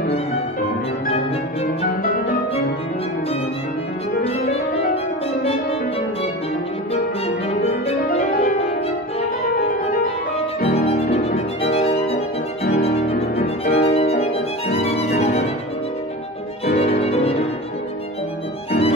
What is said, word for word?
(no speech)